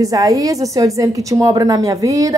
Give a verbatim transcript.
Isaías, o Senhor dizendo que tinha uma obra na minha vida,